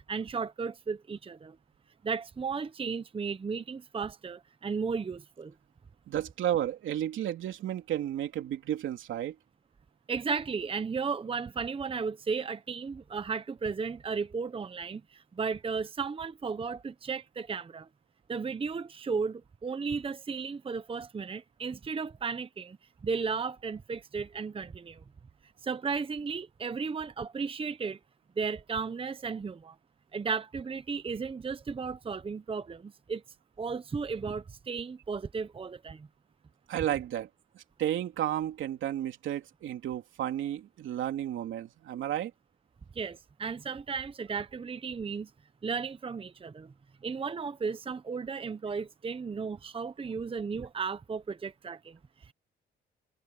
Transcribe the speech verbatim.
and shortcuts with each other. That small change made meetings faster and more useful. That's clever. A little adjustment can make a big difference, right? Exactly. And here, one funny one I would say a team uh, had to present a report online, but uh, someone forgot to check the camera. The video showed only the ceiling for the first minute. Instead of panicking, they laughed and fixed it and continued. Surprisingly, everyone appreciated their calmness and humor. Adaptability isn't just about solving problems, it's also about staying positive all the time. I like that. Staying calm can turn mistakes into funny learning moments. Am I right? Yes, and sometimes adaptability means learning from each other. In one office, some older employees didn't know how to use a new app for project tracking.